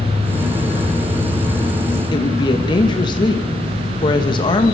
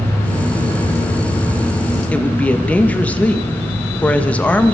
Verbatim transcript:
It would be a dangerous leap. Whereas his arm